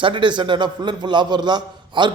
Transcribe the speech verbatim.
Saturday சண்டேனா full and full offer தான். R